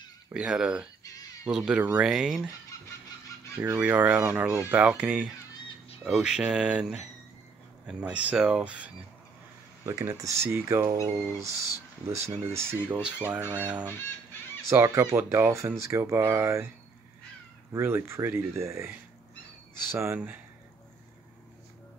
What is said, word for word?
We had a little bit of rain. Here we are out on our little balcony. Ocean and myself looking at the seagulls, listening to the seagulls flying around. Saw a couple of dolphins go by. Really pretty today. Sun